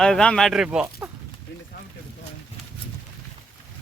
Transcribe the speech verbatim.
அதுதான் மேட்ரு இப்போ.